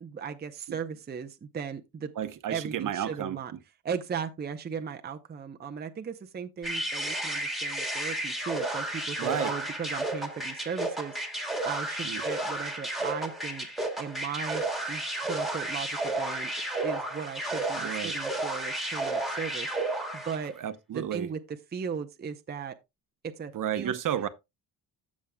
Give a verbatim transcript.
I guess, services, then the Like, I should get everything my should align. outcome. Exactly, I should get my outcome, um, and I think it's the same thing that you can understand with therapy too. It's like people say, Right. "Oh, because I'm paying for these services, I should get whatever I think in my quote unquote logical brain is what I should be Right. getting for this payment of service." But the thing Absolutely. with the fields is that it's a Right, you're field so right. trip.